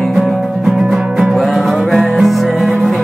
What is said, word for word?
(no speech)